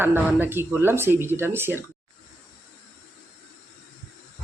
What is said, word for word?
রান্নাবান্না কী করলাম সেই ভিডিওটা আমি শেয়ার করি।